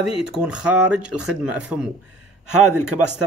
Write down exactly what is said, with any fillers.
هذه تكون خارج الخدمة، افهموا. هذه الكباستر